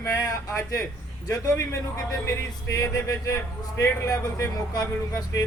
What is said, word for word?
मैं अज ਜਦੋਂ ਵੀ ਮੈਨੂੰ ਕਿਤੇ ਮੇਰੀ ਸਟੇਜ ਦੇ ਵਿੱਚ ਸਟੇਟ ਲੈਵਲ ਤੇ ਮੌਕਾ ਮਿਲੂਗਾ, ਸਟੇਜ